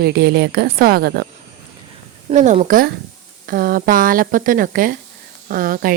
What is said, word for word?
വീഡിയോയിലേക്ക് സ്വാഗതം. ഇന്ന് നമുക്ക് പാലപ്പത്തിനൊക്കെ കഴി